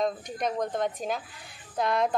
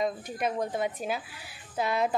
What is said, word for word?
ঠিকঠাক বলতে পারছি না। তা